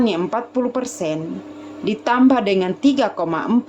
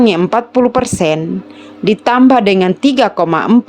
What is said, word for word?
empat puluh persen ditambah dengan tiga koma empat